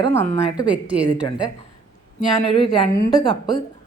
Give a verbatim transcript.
നന്നായിട്ട് വെറ്റ് ചെയ്തിട്ടുണ്ട്. ഞാനൊരു രണ്ട് കപ്പ്